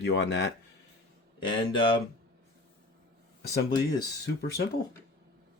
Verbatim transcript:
you on that. And um, assembly is super simple.